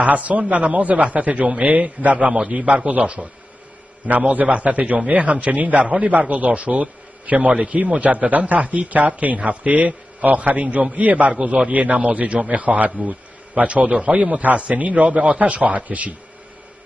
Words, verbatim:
تحسن و نماز وحدت جمعه در رمادی برگزار شد. نماز وحدت جمعه همچنین در حالی برگزار شد که مالکی مجدداً تهدید کرد که این هفته آخرین جمعه برگزاری نماز جمعه خواهد بود و چادرهای متحسنین را به آتش خواهد کشید.